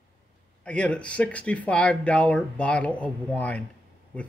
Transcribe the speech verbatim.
I get a sixty-five dollar bottle of wine with